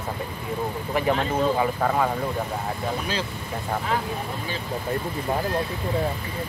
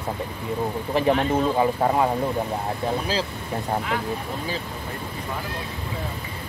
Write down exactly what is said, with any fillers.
sampai ditiru. Itu kan zaman dulu, kalau sekarang malah lu udah nggak ada lah. Dan sampai gitu. Bapak Ibu gimana waktu itu reaksinya?